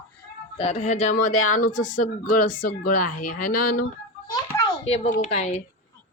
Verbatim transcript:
तर ह्याच्यामध्ये अनुचं सगळं सगळं आहे है ना अनु? हे बघू काय